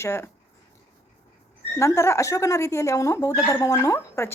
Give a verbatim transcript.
ನಂತರ ಅಶೋಕನ ರೀತಿಯಲ್ಲಿ ಅವನು ಬೌದ್ಧ ಧರ್ಮವನ್ನು ಪ್ರಚಾರ